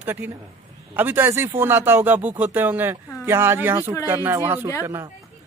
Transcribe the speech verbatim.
कठिन है। अभी तो ऐसे ही फोन आता होगा, बुक होते होंगे कि हाँ आज यहाँ शूट करना है, वहाँ शूट करना है।